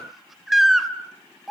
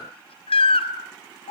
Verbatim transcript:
(no speech)